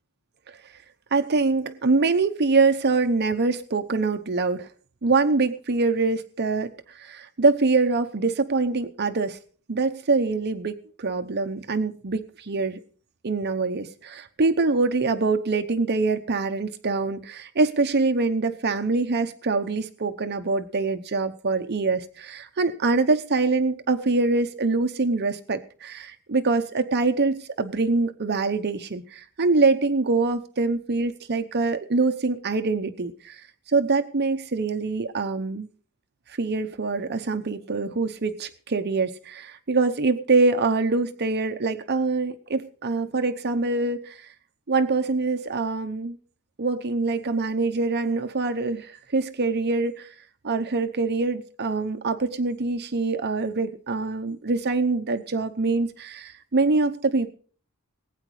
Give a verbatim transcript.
I think many fears are never spoken out loud. One big fear is that the fear of disappointing others. That's a really big problem and big fear in nowadays. People worry about letting their parents down, especially when the family has proudly spoken about their job for years. And another silent uh, fear is losing respect because uh, titles uh, bring validation, and letting go of them feels like a losing identity. So that makes really um, fear for uh, some people who switch careers, because if they uh, lose their like uh, if uh, for example one person is um, working like a manager, and for his career or her career um, opportunity she uh, re- uh, resigned that job, means many of the people